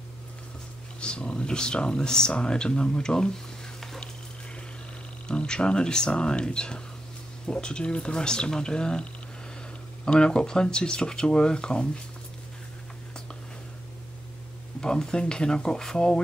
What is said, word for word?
So let me just start on this side and then we're done. I'm trying to decide what to do with the rest of my day. I mean, I've got plenty of stuff to work on, but I'm thinking I've got four